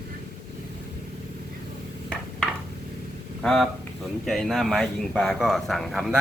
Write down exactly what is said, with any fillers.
ครับสนใจหน้าไม้ยิงปลาก็สั่งทำได้